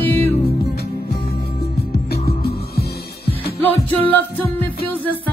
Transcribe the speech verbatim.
Lord, your love to me feels the same.